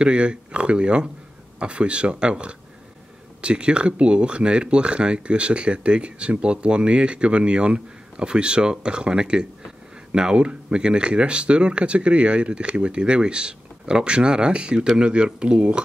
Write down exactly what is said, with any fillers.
Sgriau chwilio a phwyso ewch. Ticiwch y blwch neu'r blychau gysylltiedig sy'n bodloni eich gyfynion a phwyso ychwanegu. Nawr, mae gennych chi restr o'r categoriau rydych chi wedi ddewis. Yr opsiwn arall yw defnyddio'r blwch